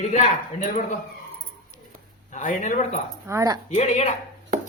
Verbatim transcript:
నిలబడుకో నిలబడుకో ఆడ ఏడ ఏడ